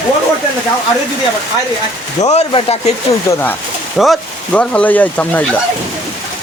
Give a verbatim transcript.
জোর বেটা কিচ্ছু হইতো না, ঘর ভালো যাইতাম নাইলা।